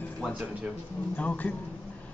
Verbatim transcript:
one seven two. Okay.